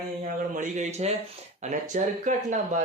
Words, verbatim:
અહીંયા આગળ મળી ગઈ છે અને ચરકટના